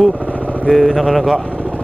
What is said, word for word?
えー、なかなか